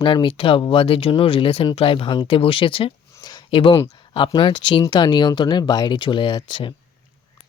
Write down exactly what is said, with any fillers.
আপনার মিথ্যা অপবাদের জন্য রিলেশন প্রায় ভাঙতে বসেছে এবং আপনার চিন্তা নিয়ন্ত্রণের বাইরে চলে যাচ্ছে।